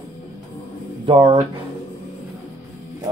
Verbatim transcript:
dark